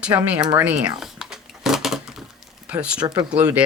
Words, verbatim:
Tell me I'm running out. Put a strip of glue down.